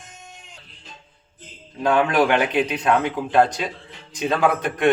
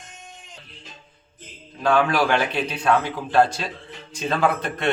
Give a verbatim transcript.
நாமளும் விளக்கேற்றி சாமி கும்பிட்டாச்சு. சிதம்பரத்துக்கு